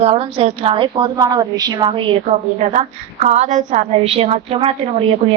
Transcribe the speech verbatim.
கவனம் செலுத்தினாலே போதுமான ஒரு விஷயமாக இருக்கும் அப்படின்றதான் காதல் சார்ந்த விஷயங்கள். திருமணத்தில் முடியக்கூடிய